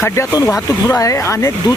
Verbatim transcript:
खड्ड्यातून वाहतूक सुरू आहे. अनेक दूध